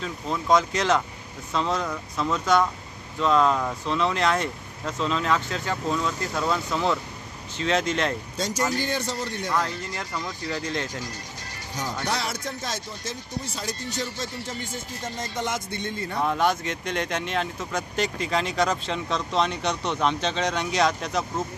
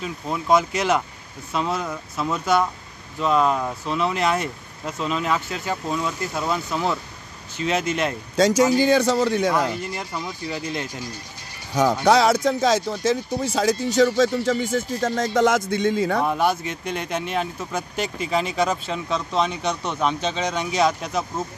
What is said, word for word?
Phone call केला तर समोर समोरचा जो सोनवणे आहे त्या सोनवणे अक्षरशः फोनवरती सर्वांसमोर शिव्या दिल्या आहे. त्यांच्या इंजिनियर समोर दिल्या. हा, इंजिनियर समोर शिव्या दिल्या आहे त्यांनी. हा, काय अडचण काय त्यांनी? तुम्ही साडेतीनशे रुपये तुमच्या मिसेसची त्यांना एकदा लाच दिलेली ना? हा, लाच घेतलेली आहे त्यांनी आणि तो प्रत्येक ठिकाणी करप्शन करतो आणि करतोच. आमच्याकडे रंगे हात त्याचा प्रूफ